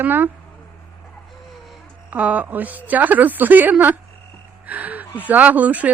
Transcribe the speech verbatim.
А ось ця рослина заглушила.